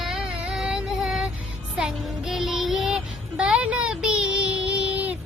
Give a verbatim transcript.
संग लिए बलबीर